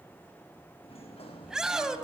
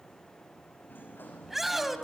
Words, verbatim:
(no speech)